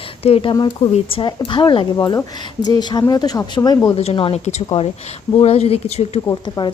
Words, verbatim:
তো এটা আমার খুব ইচ্ছা। ভালো লাগে বলো যে স্বামীরা তো সবসময় বউদের জন্য অনেক কিছু করে, বউরা যদি কিছু একটু করতে পারে